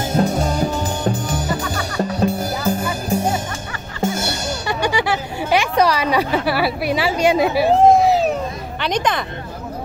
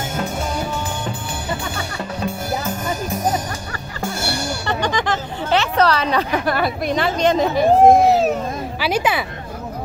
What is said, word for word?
Eso, Ana, al final viene. Anita.